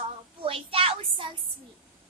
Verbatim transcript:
Oh boys, that was so sweet.